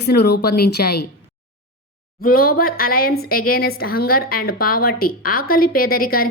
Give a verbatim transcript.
ను రూపొందించాయి. Global alliance against hunger and poverty, ఆకలి పేదరికానికి